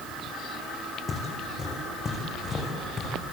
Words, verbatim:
(no speech)